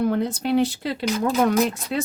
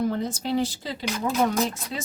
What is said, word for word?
When it's finished cooking, we're going to mix this